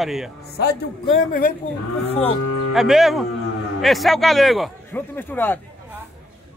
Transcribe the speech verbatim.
areia. Sai do câmbio e vem pro, pro fogo. É mesmo? Esse é o galego, ó. Junto e misturado.